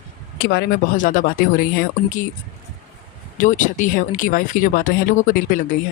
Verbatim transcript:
के बारे में बहुत ज़्यादा बातें हो रही हैं, उनकी जो क्षति है, उनकी वाइफ़ की जो बातें हैं, लोगों को दिल पे लग गई है।